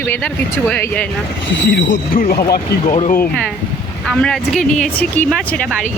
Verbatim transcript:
Weather কিছু বোঝা যায় না, কি রোদ্দুর বাবা, কি গরম। হ্যাঁ, আমরা আজকে নিয়েছি কি মাছ, এটা বাড়ি